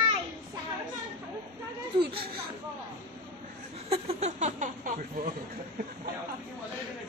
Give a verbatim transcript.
注意吃屎！哈哈哈哈哈！